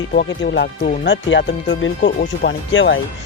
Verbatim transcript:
Pocket એવું લાગતું નથી. આ તો મિત્રો બિલકુલ ઓછું પાણી કહેવાય.